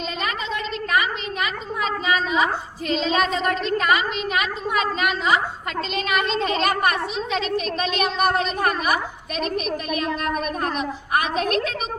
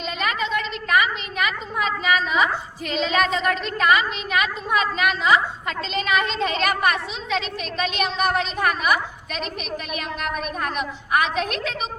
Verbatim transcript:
झेलला दगड विटा मिळण्या तुम्हा ज्ञान, झेलला दगड विटा मिळण्या तुम्हा ज्ञान, हटले नाही धैर्यापासून जरी फेकली अंगावरी घाण, जरी फेकली अंगावरी घाण, आजही ते